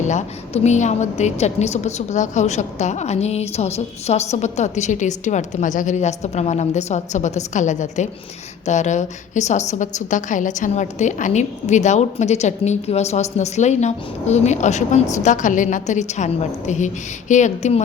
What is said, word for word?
तुम्ही यामध्ये चटणीसोबत सुद्धा खाऊ शकता आणि सॉस सॉससोबत तर अतिशय टेस्टी वाटते. माझ्या घरी जास्त प्रमाणामध्ये सॉससोबतच खाल्ल्या जाते. तर हे सॉससोबतसुद्धा खायला छान वाटते आणि विदाऊट म्हणजे चटणी किंवा सॉस नसलंही ना तर तुम्ही असे पण सुद्धा खाल्ले ना तरी छान वाटते. हे हे अगदी